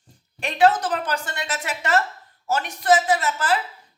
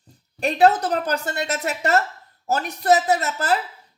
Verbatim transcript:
এইটাও তোমার পার্সনের কাছে একটা অনিশ্চয়তার ব্যাপার,